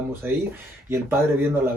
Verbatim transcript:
Vamos ahí, y el padre viendo la